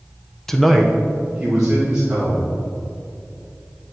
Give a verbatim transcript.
Tonight he was in his element.